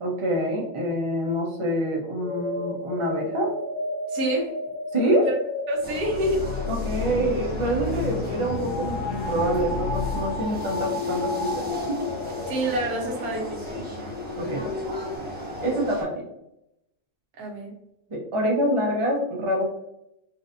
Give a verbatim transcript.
Okey, eh, no sé, ¿un una abeja? Sí, ¿Sí? creo sí. Okey, realmente era un poco improbable, no no no tiene tanta tanta lógica. Sí, la verdad sí está difícil. Okey, esta está fácil. A ver. Sí, orejas largas, rabo